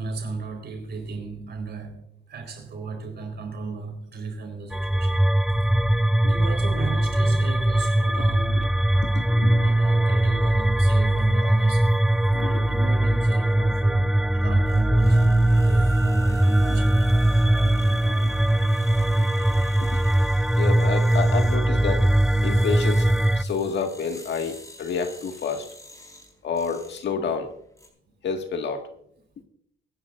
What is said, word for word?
Lesson or deep breathing and uh, accept what you can control or reframe the situation. Deep also manage stress like uh, slow down and uh, guilty warning safe and uh, others and remind himself of uh, long-term goals and uh, relief real mindset. Yeah, I've, I- I've noticed that impatience shows up when I react too fast or slow down helps me a lot.